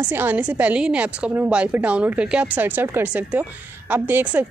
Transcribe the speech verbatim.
से आने से पहले ही इन ऐप्स को अपने मोबाइल पर डाउनलोड करके आप सर्च आउट कर सकते हो। आप देख सकते